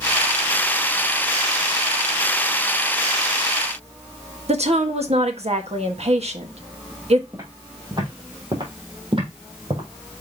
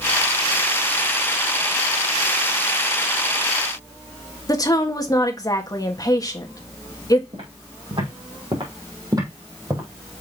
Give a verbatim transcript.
The tone was not exactly impatient. It,